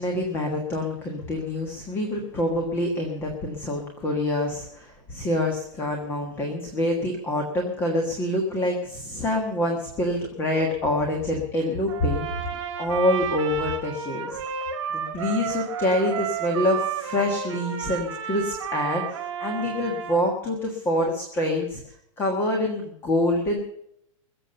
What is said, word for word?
Culinary marathon continues, we will probably end up in South Korea's Seoulskan mountains, where the autumn colors look like someone spilled red, orange, and yellow paint all over the hills. The breeze would carry the smell of fresh leaves and crisp air, and we will walk through the forest trails covered in golden